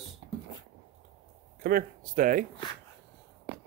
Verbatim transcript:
Come here. Stay.